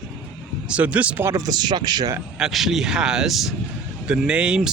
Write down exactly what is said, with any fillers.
So this part of the structure actually has the names